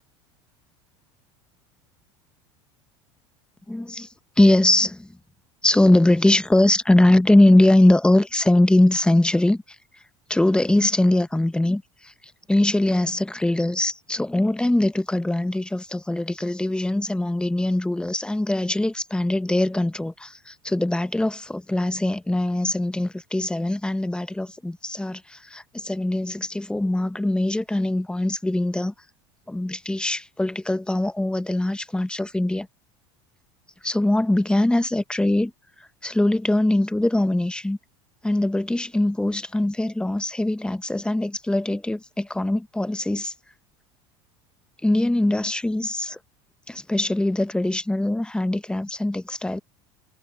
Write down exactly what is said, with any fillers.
Yes. So the British first arrived in India in the early seventeenth century through the East India Company, initially as the traders. So over time, they took advantage of the political divisions among Indian rulers and gradually expanded their control. So the Battle of Plassey in seventeen fifty-seven and the Battle of Buxar seventeen sixty-four marked major turning points, giving the British political power over the large parts of India. So what began as a trade slowly turned into the domination, and the British imposed unfair laws, heavy taxes, and exploitative economic policies. Indian industries, especially the traditional handicrafts and textiles,